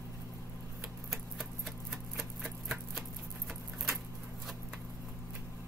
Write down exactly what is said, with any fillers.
(no speech)